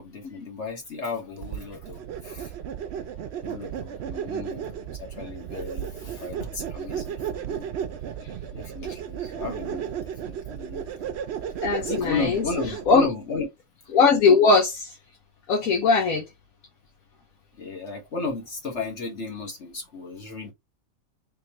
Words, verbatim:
definitely. But I still have a whole lot of, a whole lot of memory that was actually very quite amazing. Definitely. I have a whole lot, definitely. I That's think one of nice. one of one What of one of what's the worst? Okay, go ahead. yeah, like one of the stuff I enjoyed doing most in school was reading.